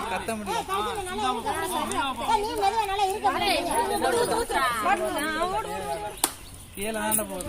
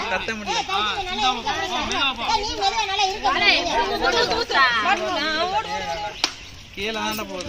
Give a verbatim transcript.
கத்த முடியல. கீழே தானே போகுது.